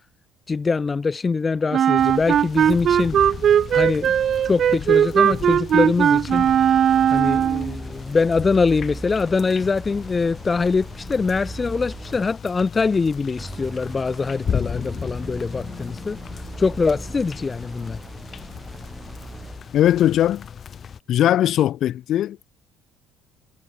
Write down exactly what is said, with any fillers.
Ciddi anlamda şimdiden rahatsız edici. Belki bizim için hani çok geç olacak ama çocuklarımız için hani e, ben Adanalıyım mesela. Adana'yı zaten e, dahil etmişler. Mersin'e ulaşmışlar. Hatta Antalya'yı bile istiyorlar bazı haritalarda falan böyle baktığınızda. Çok rahatsız edici yani bunlar. Evet hocam, güzel bir sohbetti.